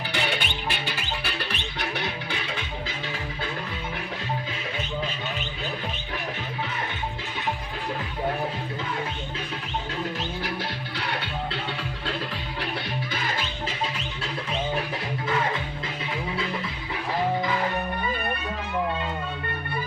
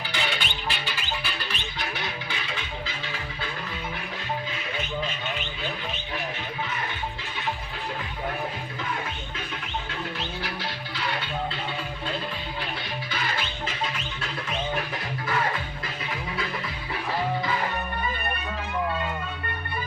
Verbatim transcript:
(no speech)